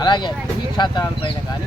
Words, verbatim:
అలాగే టీవీ క్షేత్రాలపైన కానీ